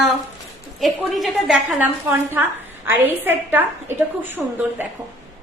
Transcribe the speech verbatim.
এক্ষুনি যেটা দেখালাম কণ্ঠা, আর এই সেটটা এটা খুব সুন্দর, দেখো